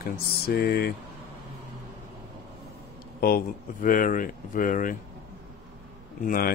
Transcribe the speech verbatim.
can see all very very nice.